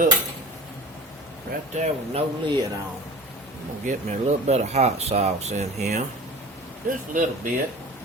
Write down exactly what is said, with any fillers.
Look, right there with no lid on. I'm gonna get me a little bit of hot sauce in here, just a little bit.